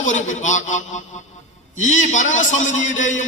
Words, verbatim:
ഒരു വിഭാഗം ഈ ഭരണസമിതിയുടെയും